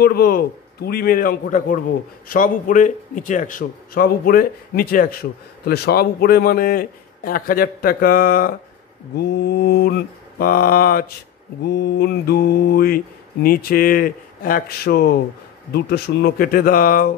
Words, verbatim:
করবো তুড়ি মেরে অঙ্কটা করব সব উপরে নিচে একশো সব উপরে নিচে একশো তাহলে সব উপরে মানে এক হাজার টাকা গুণ পাঁচ গুণ দুই নিচে একশো দুটো শূন্য কেটে দাও